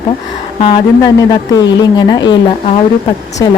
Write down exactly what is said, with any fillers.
അപ്പോൾ ആദ്യം തന്നെ ഇതാ തേയില ഇങ്ങനെ ഇല ആ ഒരു പച്ചില